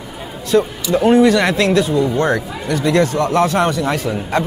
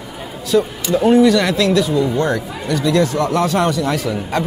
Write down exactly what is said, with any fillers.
So the only reason I think this will work is because last time I was in Iceland, I